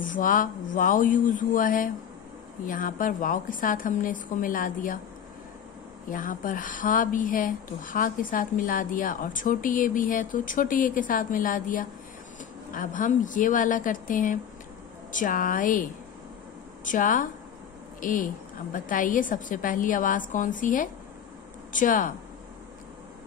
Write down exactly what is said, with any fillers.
वा वाव यूज हुआ है, यहाँ पर वाव के साथ हमने इसको मिला दिया। यहाँ पर हा भी है तो हा के साथ मिला दिया, और छोटी ये भी है तो छोटी ये के साथ मिला दिया। अब हम ये वाला करते हैं, चाय, चा ए। अब बताइए सबसे पहली आवाज कौन सी है? च।